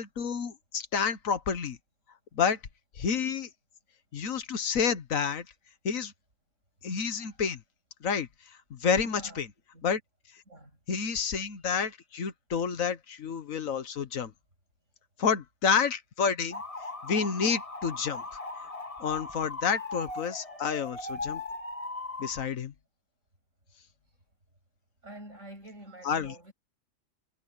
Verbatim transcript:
to stand properly. But he used to say that he is he is in pain, right? Very much pain. But he is saying that you told that you will also jump. For that wording, we need to jump. On for that purpose, I also jumped beside him. And I can imagine, Our obviously,